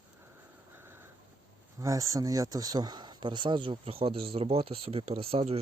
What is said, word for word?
Весени я то все пересаджував, приходиш з роботи, собі пересаджуєш.